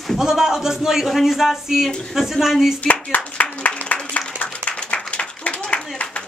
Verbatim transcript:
голова обласної організації Національної спілки письменників України, художник